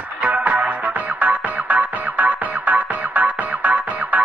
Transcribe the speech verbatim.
(no speech)